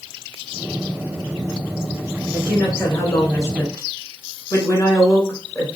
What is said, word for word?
Felly na tynhal long ysbryd. When I awoke